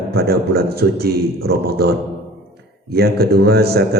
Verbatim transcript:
pada bulan suci Ramadan. Yang kedua, zakat